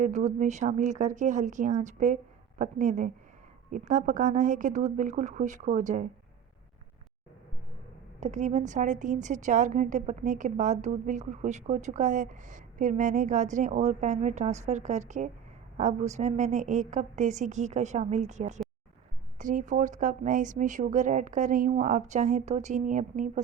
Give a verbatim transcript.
दूध में शामिल करके हल्की आंच पे पकने दें। इतना पकाना है कि दूध बिल्कुल खुश्क हो जाए। तकरीबन साढ़े तीन से चार घंटे पकने के बाद दूध बिल्कुल खुश्क हो चुका है। फिर मैंने गाजरें और पैन में ट्रांसफ़र करके अब उसमें मैंने एक कप देसी घी का शामिल किया। थ्री फोर्थ कप मैं इसमें शुगर ऐड कर रही हूँ। आप चाहें तो चीनी अपनी